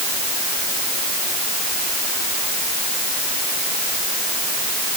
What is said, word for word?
(no speech)